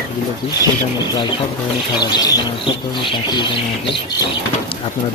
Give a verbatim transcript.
এগুলো কি সেখানে প্রায় সব ধরনের খাবার সব ধরনের পাখি এখানে আছে আপনারা